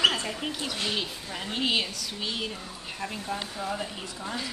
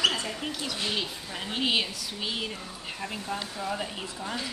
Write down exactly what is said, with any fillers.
I think he's really friendly and sweet, and having gone through all that he's gone